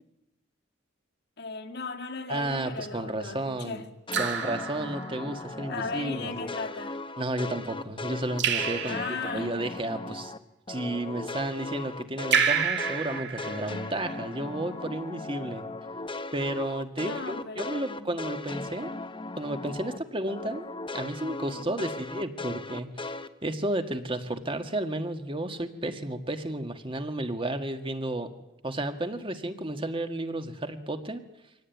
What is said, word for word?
Ah, pues con razón. Con razón no te gusta ser A ver, ¿de invisible. qué trata? No, yo tampoco. Yo solamente me quedé con el título. Y yo Ah, dije, ah, pues si me están diciendo que tiene ventajas, seguramente tendrá ventajas. Yo voy por invisible. Pero te digo, yo, no, yo me lo- pero... cuando me lo pensé, cuando me pensé en esta pregunta, a mí sí me costó decidir, porque esto de teletransportarse, al menos yo soy pésimo, pésimo imaginándome lugares, viendo, o sea, apenas recién comencé a leer libros de Harry Potter